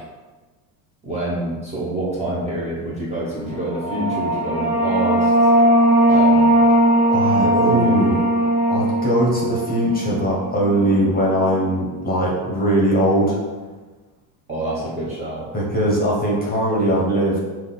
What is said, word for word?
when, sort of what time period would you go to? Would you go in the future? Would you go in the past? Um, I, I'd go to the future, but only when I'm like really old. Oh, that's a good shout. Because I think currently I've lived